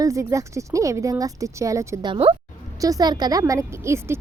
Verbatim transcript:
Zigzag స్టిచ్ని ఏ విధంగా stitch చేయాలో చూద్దాము. చూసారు కదా, మనకి ఈ స్టిచ్